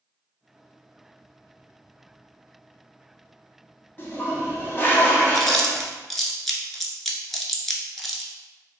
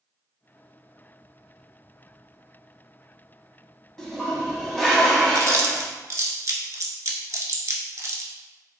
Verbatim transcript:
(no speech)